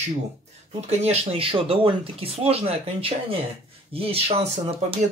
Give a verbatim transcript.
Тут, конечно, еще довольно-таки сложное окончание. Есть шансы на победу.